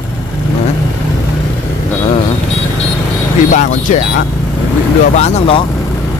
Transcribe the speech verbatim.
Đấy. Đấy. Khi bà còn trẻ bị lừa bán thằng đó.